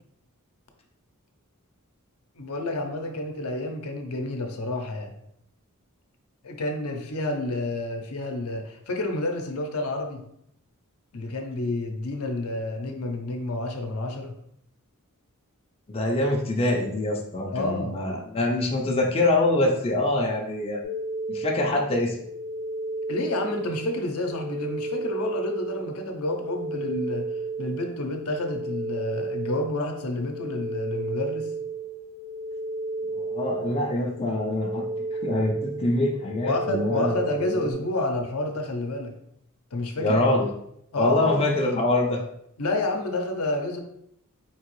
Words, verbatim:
بقول لك عامة كانت الأيام كانت جميلة بصراحة يعني. كان فيها ال فيها ال فاكر المدرس اللي هو بتاع العربي اللي كان بيدينا النجمة من نجمة وعشرة من عشرة. ده ايام ابتدائي دي اصلا كان اه. انا مش متذكرها قوي، بس اه يعني يعني مش فاكر حتى اسمه. ليه يا عم انت مش فاكر ازاي يا صاحبي؟ ليه مش فاكر الولد رضا ده لما كتب جواب حب لل... للبنت، والبنت اخدت ال- الجواب وراحت سلمته لل... للمدرس. اه لا يا اسطى، انا أنا نسيت كمية حاجات اللي واخد هو. واخد اجازة اسبوع على الحوار ده، خلي بالك. انت مش يا فاكر؟ راجل، والله ما اه اه. فاكر الحوار ده. لا يا عم ده خد اجازة